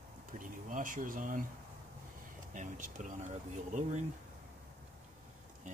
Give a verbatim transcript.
Pretty new washer is on. And we just put on our ugly old O-ring.